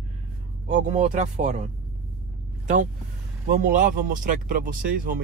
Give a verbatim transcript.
ou alguma outra forma. Então, vamos lá, vou mostrar aqui para vocês, vamos